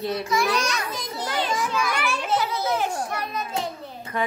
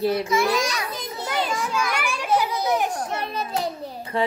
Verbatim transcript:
Yedi.